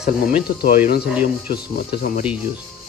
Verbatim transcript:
Hasta el momento todavía no han salido muchos tomates amarillos.